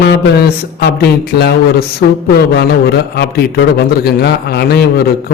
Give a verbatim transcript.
அப்படேட்டில் ஒரு சூப்பர்வான ஒரு அப்டேட்டோடு வந்திருக்குங்க. அனைவருக்கும்